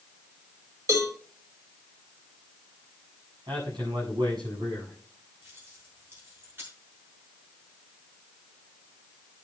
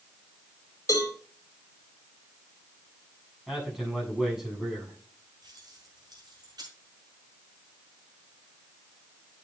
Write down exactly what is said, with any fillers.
Atherton led the way to the rear.